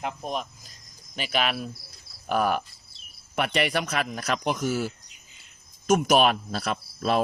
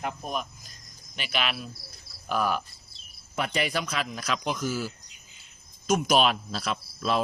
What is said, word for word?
ครับเพราะว่าในการปัจจัยสำคัญนะครับก็คือตุ้มตอนนะครับเรา